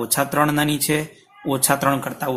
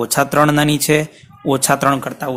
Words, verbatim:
ઓછા ત્રણ નાની છે, ઓછા ત્રણ કરતાં